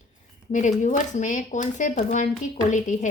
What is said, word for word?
मेरे व्यूअर्स में कौन से भगवान की क्वालिटी है?